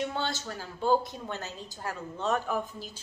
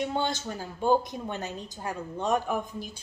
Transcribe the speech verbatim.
much when I'm bulking, when I need to have a lot of nutrition